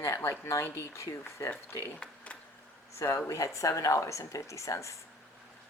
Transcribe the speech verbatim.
at like ninety-two fifty. So we had seven dollars and fifty cents